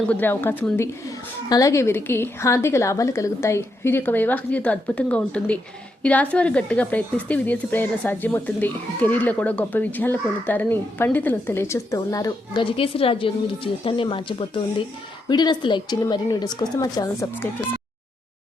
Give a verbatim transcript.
కుదిరే అవకాశం ఉంది. అలాగే వీరికి ఆర్థిక లాభాలు కలుగుతాయి. వీరి యొక్క వైవాహిక జీవితం అద్భుతంగా ఉంటుంది. ఈ రాశి వారు గట్టిగా ప్రయత్నిస్తే విదేశీ ప్రయాణం సాధ్యమవుతుంది. కెరీర్లో కూడా గొప్ప విజయాలు పొందుతారని పండితులు తెలియజేస్తూ ఉన్నారు. గజకేసరి రాజయోగం వీరి జీవితాన్ని మార్చిపోతుంది. వీడియో నచ్చితే లైక్ చేయండి. మరిన్ని వీడియోస్ కోసం మా ఛానల్ సబ్స్క్రైబ్ చేసుకోండి.